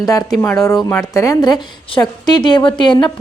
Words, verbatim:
ಮಂದಾರತಿ ಮಾಡೋರು ಮಾಡ್ತಾರೆ. ಅಂದರೆ ಶಕ್ತಿ ದೇವತೆಯನ್ನು